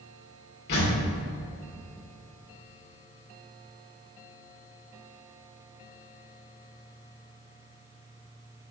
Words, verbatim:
(no speech)